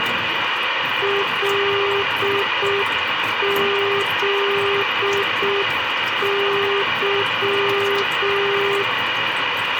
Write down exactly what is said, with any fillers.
(no speech)